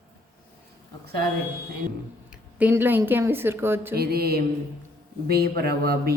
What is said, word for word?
ఒకసారి దీంట్లో ఇంకేం విసురుకోవచ్చు? ఇది బియ్యపు రవ్వ, బియ్యం